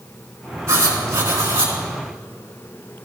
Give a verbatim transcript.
(no speech)